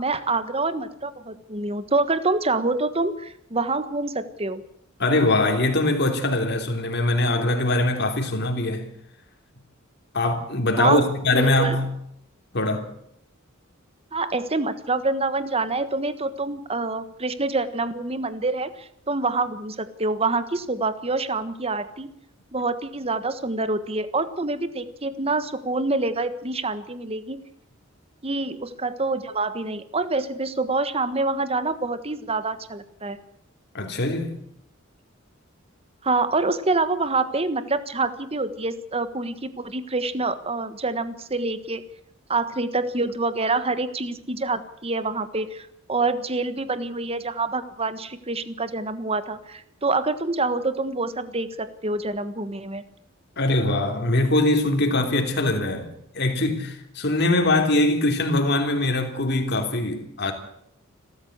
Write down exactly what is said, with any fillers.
मैं आगरा और मथुरा बहुत घूमी हूँ, तो अगर तुम चाहो तो तुम वहां घूम सकते हो। अरे वाह, ये तो मेरे को अच्छा लग रहा है सुनने में। मैंने आगरा के बारे में काफी सुना भी है। आप बताओ हाँ उसके बारे में आप बिल्कुल। थोड़ा। हाँ ऐसे मथुरा वृंदावन जाना है तुम्हें तो तुम अ, कृष्ण जन्मभूमि मंदिर है, तुम वहां घूम सकते हो। वहां की सुबह की और शाम की आरती बहुत ही ज्यादा सुंदर होती है, और तुम्हें भी देख के इतना सुकून मिलेगा, इतनी शांति मिलेगी कि उसका तो जवाब ही नहीं। और वैसे भी सुबह और शाम में वहां जाना बहुत ही ज्यादा अच्छा लगता है। अच्छा जी। हाँ और उसके अलावा वहां पे मतलब झांकी भी होती है, अ, पूरी की पूरी कृष्ण अ, जन्म से लेके आखिरी तक युद्ध वगैरह हर एक चीज की झांकी है वहां पे। और जेल भी बनी हुई है जहाँ भगवान श्री कृष्ण का जन्म हुआ था। तो अगर तुम चाहो तो तुम वो सब देख सकते हो जन्मभूमि में। अरे वाह, मेरे को ये सुन के काफी अच्छा लग रहा है एक्चुअली। सुनने में बात यह है कि कृष्ण भगवान में मेरा को भी काफी